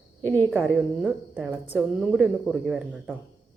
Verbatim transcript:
ഇനി ഈ കറി ഒന്ന് തിളച്ച് ഒന്നും കൂടി ഒന്ന് കുറുകി വരണം കേട്ടോ.